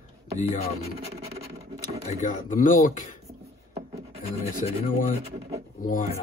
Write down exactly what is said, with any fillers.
the, um, I got the milk, and then I said, you know what, why not?